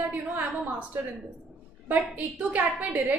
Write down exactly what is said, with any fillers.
that you know I am a master in this. But एक तो cat में direct